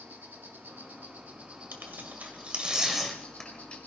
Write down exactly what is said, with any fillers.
(no speech)